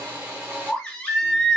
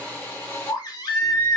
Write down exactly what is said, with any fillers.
(no speech)